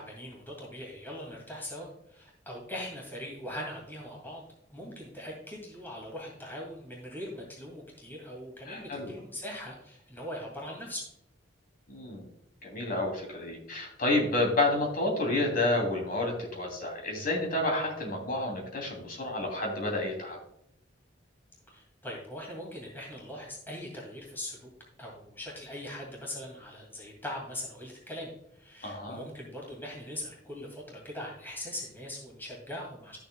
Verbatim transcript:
تعبانين وده طبيعي يلا نرتاح سوا، أو إحنا فريق وهنعديها مع بعض، ممكن تأكد له على روح التعاون من غير ما تلومه كتير أو كمان حلو. بتديله مساحة إن هو يعبر عن نفسه. إمم، جميلة أوي الفكرة دي. طيب بعد ما التوتر يهدى والموارد تتوزع، إزاي نتابع حالة المجموعة ونكتشف بسرعة لو حد بدأ يتعب؟ طيب هو إحنا ممكن إن إحنا نلاحظ أي تغيير في السلوك أو شكل أي حد مثلا على زي التعب مثلا أو قلة الكلام. أها. وممكن برضو إن إحنا نسأل كل فترة كده عن إحساس الناس ونشجعهم عشان